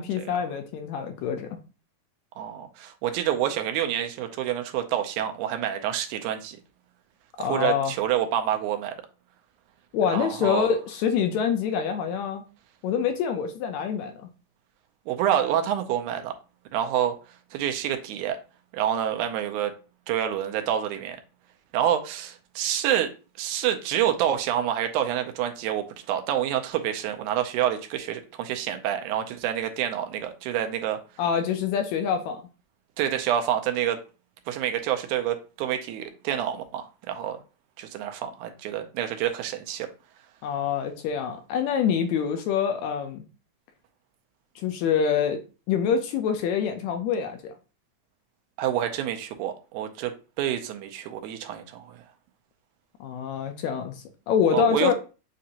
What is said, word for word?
P 三也在听他的歌这样。哦，我记得我小学六年级的时候，周杰伦出了《稻香》，我还买了一张实体专辑，哭着求着我爸妈给我买的。哇，那时候实体专辑感觉好像我都没见过，是在哪里买的？我不知道，我让他们给我买的。然后它就是一个碟，然后呢，外面有个周杰伦在稻子里面，然后是是只有稻香吗？还是稻香那个专辑我不知道，但我印象特别深，我拿到学校里去跟学同学显摆，然后就在那个电脑那个就在那个啊，就是在学校放，对，在学校放，在那个不是每个教室都有个多媒体电脑嘛，然后就在那儿放，还觉得那个时候觉得可神奇了。哦，这样，哎，那你比如说，嗯，就是有没有去过谁的演唱会啊？这样。哎，我还真没去过，我这辈子没去过一场演唱会。啊，这样子啊，我哦，到这儿，我有